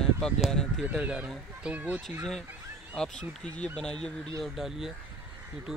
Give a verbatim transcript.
हैं, पब जा रहे हैं, थिएटर जा रहे हैं, तो वो चीज़ें आप शूट कीजिए, बनाइए वीडियो और डालिए यूट्यूब